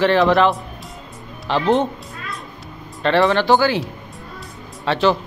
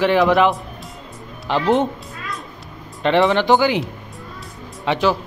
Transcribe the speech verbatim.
करेगा बताओ? अबू टाटा बाबा न तो करी अचो।